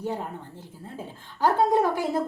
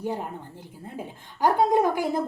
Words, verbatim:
ഇയറാണ് വന്നിരിക്കുന്നത്. കണ്ടല്ലോ, ആർക്കെങ്കിലും ഒക്കെ ഇന്ന്